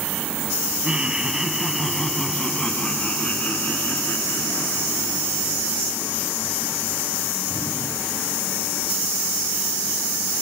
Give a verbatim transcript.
(no speech)